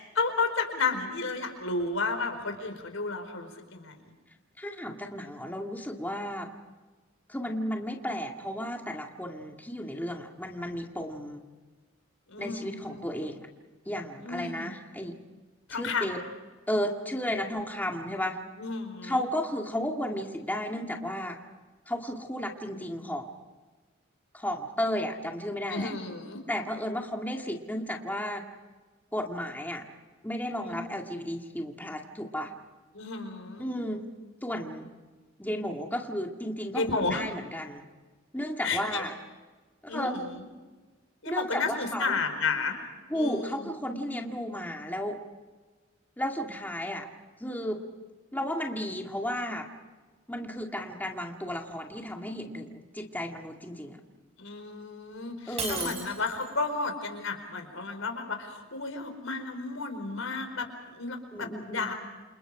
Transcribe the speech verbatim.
เอาเอาจากหนังที่เราอยากรู้ว่าแบบคนอื่นเขาดูแล้วเขารู้สึกยังไงถ้าถามจากหนังเหรอเรารู้สึกว่าคือมันมันไม่แปลกเพราะว่าแต่ละคนที่อยู่ในเรื่องอะมันมันมีปมอืในชีวิตของตัวเองอะอย่างอือะไรมนะไอ้ทองคชื่อเจฟเออชื่ออะไรนะทองคำใช่เปล่าำอืมเขาก็คือเขาก็ควรมีสิทธิ์ได้เนื่องจากว่าเขาคือคู่รักจริงๆของของเต้ยอะจำชื่อไม่ได้อืแล้วแต่มเผอิญว่าเขาไม่ได้สิทธิ์เนื่องจากว่ากฎหมายอะไม่ได้รองรับ อืม แอล จี บี ที คิว พลัส ถูกเปล่า อือืมมส่วนยายหมูก็คือจริงๆก็ควรยายหมูได้เหมือนกันเนื่องจากว่าเออือมยายหเนื่องจากมูก็น่าว่าเขาสงสารนะอืถูกมเขาคือคนที่เลี้ยงดูมาแล้วแล้วสุดท้ายอะคือเราว่ามันดีเพราะว่ามันคือการการวางตัวละครที่ทำให้เห็นถึงจิตใจมนุษย์จริงๆอะอืมเอแต่เหมือนแบบอว่าเขาโปรโมทกันหนักเหมือนประมาณว่าแบบว่าอุ๊ยออกมาแล้วหม่นมากแบบแล้วแบบอือๆๆ ดาร์ก